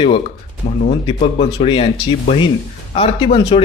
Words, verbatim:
सेवक म्हणून दीपक बनसोडे यांची बहीण आरती बनसोडे